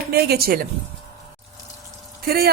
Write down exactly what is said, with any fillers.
Yapmaya geçelim. Tereyağı